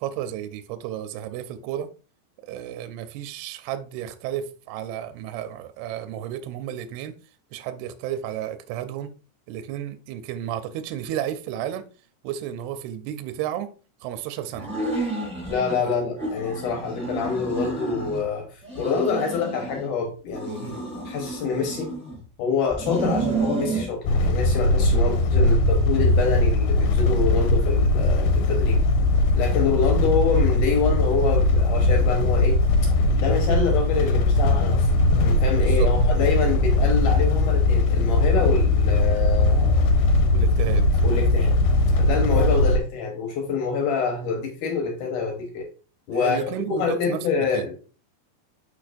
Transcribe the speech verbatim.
فترة زي دي فترة ذهبية في الكورة. آه، مفيش حد يختلف على مه- آه، موهبتهم هما الاتنين. مفيش حد يختلف على اجتهادهم الاتنين. يمكن ما اعتقدش ان في لعيب في العالم وصل ان هو في البيك بتاعه خمستاشر سنة. لا لا لا لا يعني صراحة اللي كان عامله رونالدو و- ورونالدو، أنا عايز أقول لك على حاجة. هو يعني حاسس إن ميسي هو شاطر عشان هو ميسي شاطر. ميسي ما تحسش إن هو المجهود البدني اللي بيبذله رونالدو في ال- في التدريب. لكن رونالدو هو من دي واحد هو هو شايف بقى إن هو إيه، ده مثال للراجل اللي بيشتغل على نفسه. يعني فاهم إيه، بالظبط. هو دايما بيتقال عليهم هما الاتنين، الموهبة وال والاجتهاد. والاجتهاد. ده الموهبة وده الاجتهاد، وشوف الموهبة هتوديك فين والاجتهاد هيوديك فين. الاتنين وهما بيقولوا بالظبط الاتنين نفس في الكلام.